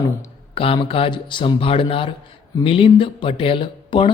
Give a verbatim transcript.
કામકાજ સંભાળનાર મિલિંદ પટેલ પણ